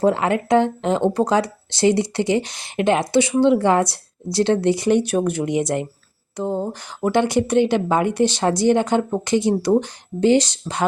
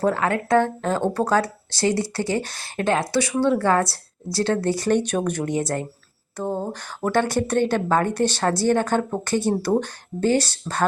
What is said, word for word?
আরেকটা উপকার সেই দিক থেকে এটা এত সুন্দর গাছ যেটা দেখলেই চোখ জুড়িয়ে যায়। তো ওটার ক্ষেত্রে এটা বাড়িতে সাজিয়ে রাখার পক্ষে কিন্তু বেশ ভালো